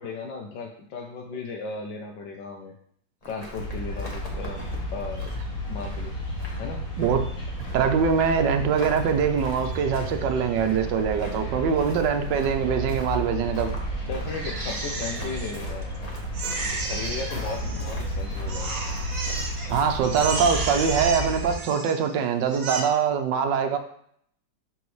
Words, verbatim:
पड़ेगा ना, truck truck work भी ले, अ, लेना पड़ेगा हमें ट्रांसपोर्ट के लिए, लगभग माल के लिए, है ना। वो ट्रक भी मैं रेंट वगैरह पे देख लूंगा, उसके हिसाब से कर लेंगे, एडजस्ट हो जाएगा तो, क्योंकि वो भी तो रेंट पे देंगे, बेचेंगे माल बेचेंगे तब। तो फिर सब कुछ रेंट पे ही ले लेगा, खरीदेगा तो बहुत बहुत एक्सपेंसिव हो जाएगा। हाँ सोचा तो था, उसका भी है अपने पास, छोटे छोटे हैं, जब ज़्यादा माल आएगा